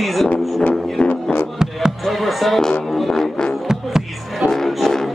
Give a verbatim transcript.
Season, Monday, October seventeenth.